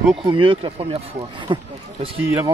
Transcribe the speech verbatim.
Beaucoup mieux que la première fois. Parce qu'il avance.